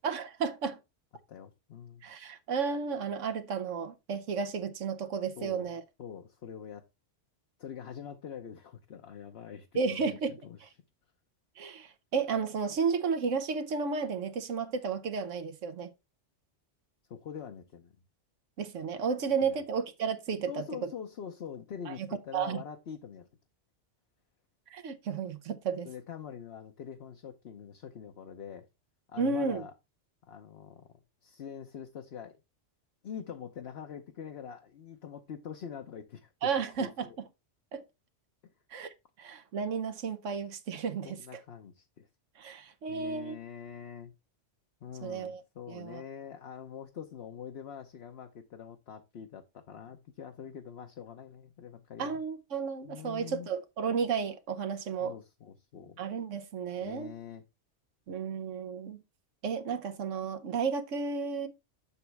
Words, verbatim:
あったよ。うん。うん、あの、アルタの、え、東口のとこですよそう、ね。そう、それをやっ、それが始まってるわけで起きたら、あ、やばいってちょっと思ってえ、たし。え、あの、その新宿の東口の前で寝てしまってたわけではないですよね。そこでは寝てない。ですよね。お家で寝ててうん。起きたらついてそうたってこと。そうそうそうそう、テレあ、よかビつけたら、った。笑っていいともやってた。よ、よかったでそれで、す。タモリのあのテレフォンショッキングの初期の頃で、あうの、まん。だ、あの、出演する人たちが、いいと思ってなかなか言ってくれないから、いいと思って言ってほしいなとか言ってやってた。そうそあ、う。何の心配をしてるんですか？そんな感じです。えー、ねえ。うそれは、ん、そうそれは。ね。あの、もう一つの思い出話がうまくいったらもっとハッピーだったかなって気はするけど、まあ、しょうがないね。そればっかりあ、は。そうなんうだ。そういうちょっん。とほろ苦いお話もそうそうそあるんですう。ね。ねえ。うーん。え、なんかその、大学